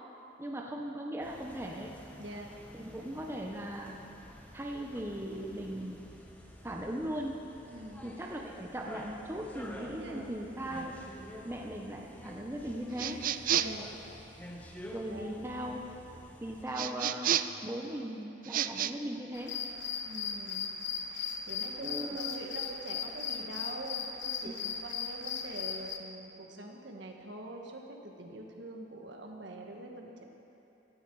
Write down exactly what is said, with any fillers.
nhưng mà không có nghĩa là không thể. Yeah. Mình cũng có thể là thay vì mình phản ứng luôn thì chắc là phải chậm lại một chút, thì nghĩ xem vì sao mẹ mình lại phản ứng với mình như thế, rồi vì sao vì sao uh, bố mình lại phản ứng với mình như thế. Thì nói chung câu chuyện nó cũng chả có cái gì đâu, chỉ xung quanh cái vấn đề cuộc sống thường ngày thôi, xuất phát từ tình yêu thương của ông bà đối với mình.